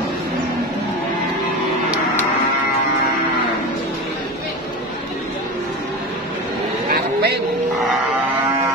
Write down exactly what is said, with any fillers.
เป็น